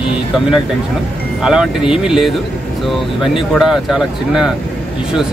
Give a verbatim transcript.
ఈ communal tension అలాంటిది ఏమీ లేదు. సో ఇవన్నీ కూడా చాలా చిన్న ఇష్యూస్.